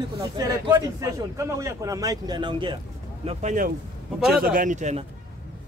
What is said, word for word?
It's a recording session. Kama huyu ako na mic ndio anaongea. Nafanya mchezo gani tena?